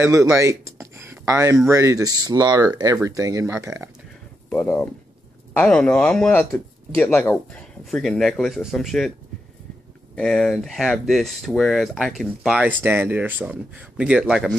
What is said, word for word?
I look like I'm ready to slaughter everything in my path. But, um, I don't know. I'm gonna have to get like a freaking necklace or some shit. And have this to whereas I can bystand it or something. I'm gonna get like a